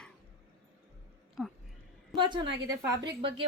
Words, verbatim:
ತುಂಬಾ ಚೆನ್ನಾಗಿದೆ. ಫ್ಯಾಬ್ರಿಕ್ ಬಗ್ಗೆ